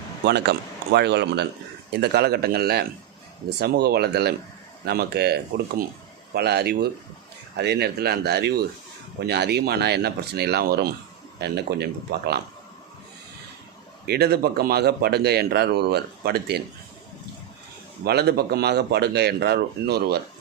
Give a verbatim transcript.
வணக்கம், வாழ்க வளமுடன். இந்த காலகட்டங்களில் இந்த சமூக வலைதளம் நமக்கு கொடுக்கும் பல அறிவு, அதே நேரத்தில் அந்த அறிவு கொஞ்சம் அதிகமானால் என்ன பிரச்சனையெல்லாம் வரும் என்று கொஞ்சம் பார்க்கலாம். இடது பக்கமாக படுங்க என்றார் ஒருவர், படுத்தேன். வலது பக்கமாக படுங்க என்றார் இன்னொருவர்,